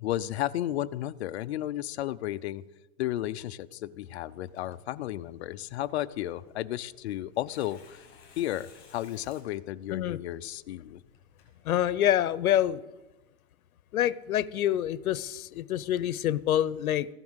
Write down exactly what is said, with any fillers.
was having one another and, you know, just celebrating the relationships that we have with our family members. How about you? I'd wish to also hear how you celebrated your New Year's Eve. Uh, yeah, well, like like you, it was it was really simple. Like